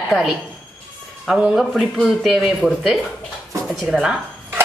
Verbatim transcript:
தக்காளி அவங்கவுங்க புளிப்பு தேவையை பொறுத்து வச்சுக்கிடலாம்.